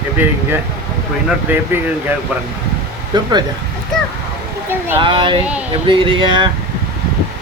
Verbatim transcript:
எப்படி இருக்கீங்க? இப்போ இன்னொருத்தர் எப்படி இருக்குன்னு கேட்க போகிறாங்க. சூப்பராஜா, ஹாய், எப்படி இருக்கிறீங்க?